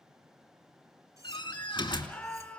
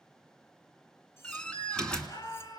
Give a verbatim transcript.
(no speech)